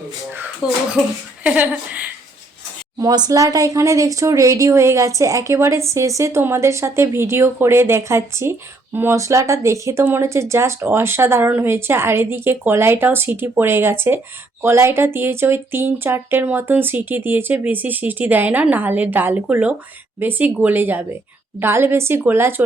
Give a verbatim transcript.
মশলাটা এখানে দেখছো রেডি হয়ে গেছে। একেবারে শেষে তোমাদের সাথে ভিডিও করে দেখাচ্ছি। মশলাটা দেখে তো মনে হচ্ছে জাস্ট অসাধারণ হয়েছে। আর এদিকে কলাইটাও সিটি পড়ে গেছে। কলাইটা দিয়েছে ওই তিন চারটের মতন সিটি দিয়েছে, বেশি সিটি দেয় না, নাহলে ডালগুলো বেশি গলে যাবে। ডাল বেশি গোলা